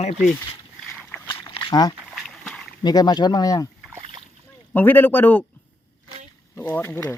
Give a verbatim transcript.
เอฟซีฮะมีใครมาชวนบ้างหรือยังบังฟิศได้ลูกปลาดุกลูกออสบังฟิศเด้อ